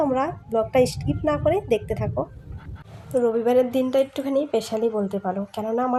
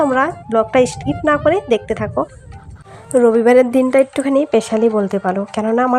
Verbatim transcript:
তোমরা ব্লগটা স্কিপ না করে দেখতে থাকো। রবিবারের দিনটা একটুখানি স্পেশালি বলতে পারো, কেননা আমার